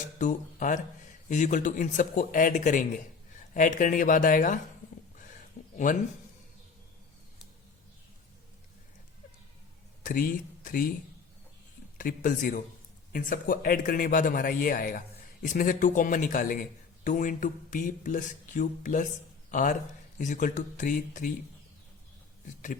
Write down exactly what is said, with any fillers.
to are is equal to, इन सबको add करेंगे, add करने के बाद आएगा one three three triple zero, इन सबको ऐड करने के बाद हमारा ये आएगा, इसमें से टू कॉमन निकालेंगे, two into P plus Q plus are is equal to three three triple